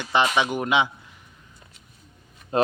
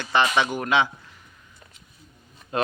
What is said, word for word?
tatago na.